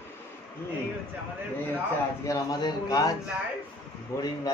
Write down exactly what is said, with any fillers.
এই হচ্ছে আমাদের আজকের আমাদের কাজ বোরিং